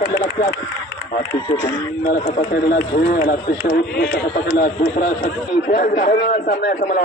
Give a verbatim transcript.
अतिशय सुंदर असा पकडलेला झोल, अतिशय उत्कृष्ट असा पकडलेला दुसरा सामना असं मला